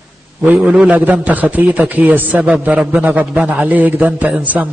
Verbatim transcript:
ويقولوا لك ده انت خطيتك هي السبب، ده ربنا غضبان عليك، ده انت انسان